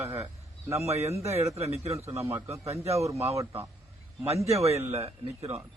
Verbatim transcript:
நம்ம எந்த இடத்துல நிக்கிறோம்னு சொன்னா தஞ்சாவூர் மாவட்டம் மஞ்ச வயல்ல நிக்கிறோம்.